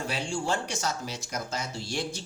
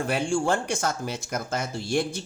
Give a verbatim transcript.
value one के साथ match करता है तो ये एग्जीक्यूट